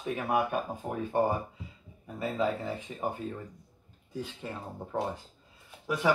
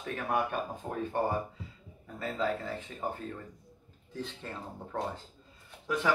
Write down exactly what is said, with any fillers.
bigger markup than forty-five, and then they can actually offer you a discount on the price. Let's have